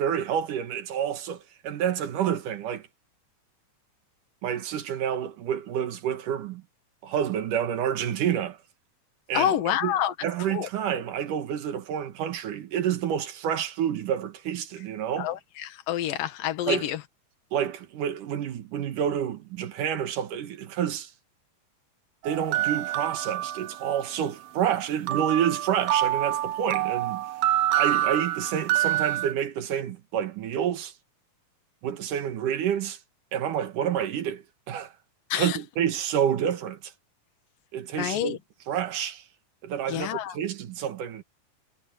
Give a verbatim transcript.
very healthy, and it's also, and that's another thing. Like, my sister now li- lives with her husband down in Argentina. And oh, wow. Every, every cool. time I go visit a foreign country, it is the most fresh food you've ever tasted, you know? Oh, yeah. Oh, yeah. I believe like, you. Like when, when you when you go to Japan or something, because they don't do processed. It's all so fresh. It really is fresh. I mean, that's the point. And I, I eat the same, sometimes they make the same like meals with the same ingredients. And I'm like, what am I eating? Because it tastes so different. It tastes right? so fresh that I've yeah. never tasted something